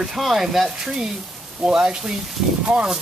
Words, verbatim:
Over time, that tree will actually be harmed